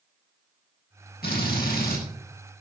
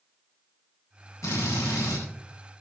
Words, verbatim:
(no speech)